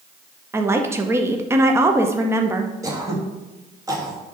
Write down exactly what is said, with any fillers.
I like to read, and I always remember.